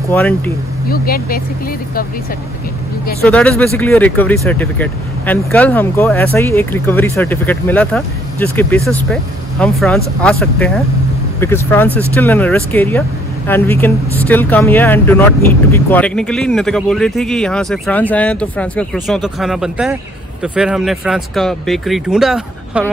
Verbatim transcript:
Quarantine. You get basically recovery certificate. You get. So that is basically a recovery certificate. And कल हमको ऐसा ही एक recovery certificate मिला था जिसके basis पे हम फ्रांस आ सकते हैं because France is still in a risk area and we can still come here and do not need to be quarantined. Technically Nitika बोल रही थी कि यहाँ से फ्रांस आए हैं तो फ्रांस का क्रोसॉन तो खाना बनता है, तो फिर हमने फ्रांस का बेकरी ढूंढा और